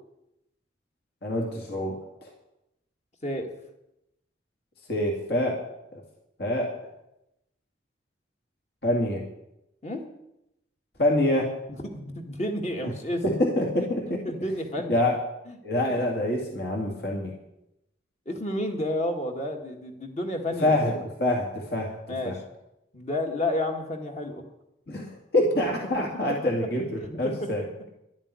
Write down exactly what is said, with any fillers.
انا قلت روبوت. سيف. سيف. فاء. فاء. فانية. فانية. دنيا مش اسم. دنيا فانية. لا لا لا ده اسم يا عم، فني. اسم مين ده يابا؟ ده دي, دي الدنيا فانية. فهد. فهد. فهد. ماشي. ده لا يا عم، فانية حلوة. انت اللي جبته لنفسك.